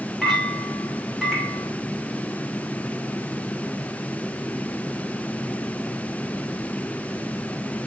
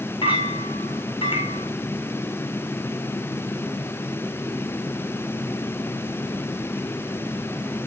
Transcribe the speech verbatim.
(no speech)